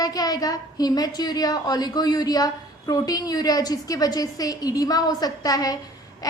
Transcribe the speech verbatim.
क्या आएगा, हेमेच्यूरिया, oliguria, protein urea, जिसकी वजह से इडिमा हो सकता है।